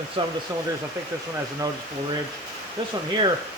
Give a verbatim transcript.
some of the cylinders. I think this one has a noticeable ridge. This one here,